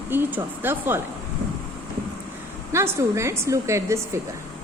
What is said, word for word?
each of the following. Now students, look at this figure.